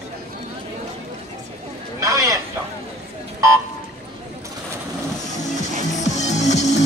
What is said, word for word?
No jest to.